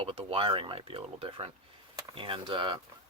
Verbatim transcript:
but the wiring might be a little different. And uh,